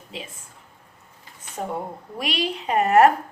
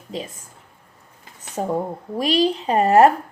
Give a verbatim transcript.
this. So we have